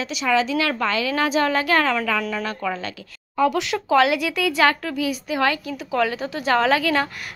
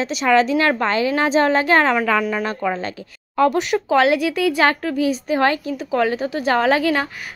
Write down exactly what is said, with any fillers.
যাতে সারাদিন আর বাইরে না যাওয়া লাগে আর আমার রান্না না করা লাগে। অবশ্য কলে যেতেই যা একটু ভিজতে হয়, কিন্তু কলে তো তো যাওয়া লাগে না,